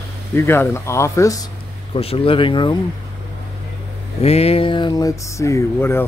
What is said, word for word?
You got an office, of course, your living room, and let's see what else.